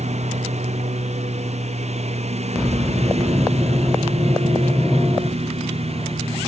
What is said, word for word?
(no speech)